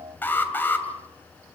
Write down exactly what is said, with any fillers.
(no speech)